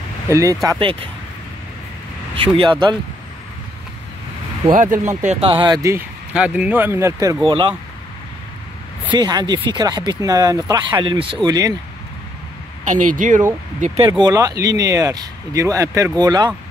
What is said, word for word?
اللي تعطيك شويه ظل. وهذه المنطقه هذه هذا النوع من البرغولا فيه عندي فكره حبيت نطرحها للمسؤولين ان يديروا دي بيرغولا لينيير، يديروا ان بيرغولا